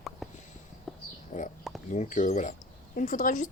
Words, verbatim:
Voilà. Donc euh, voilà. Il me faudra juste